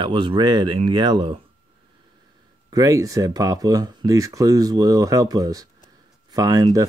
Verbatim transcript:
that was red and yellow. Great, said Papa. These clues will help us find the